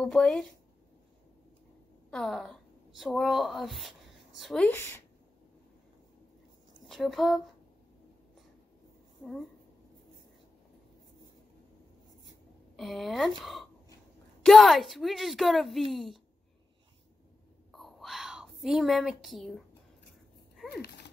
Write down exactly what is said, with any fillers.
Blade, uh, Swirl of Swish, Chillpub, and guys, we just got a V. Oh wow, V Mimikyu. Hmm.